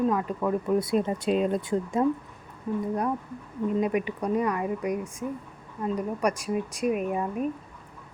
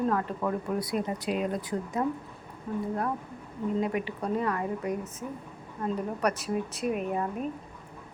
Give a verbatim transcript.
నాటుకోడి పులుసు ఎలా చేయాలో చూద్దాం. ముందుగా గిన్నె పెట్టుకొని ఆయిల్ వేసి అందులో పచ్చిమిర్చి వేయాలి.